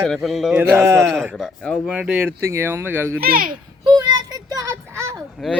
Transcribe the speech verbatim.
ఎడితే ఇంకేముంది గడుగుడ్డు